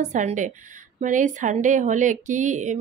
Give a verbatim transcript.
Sunday, মানে এই Sunday হলে কি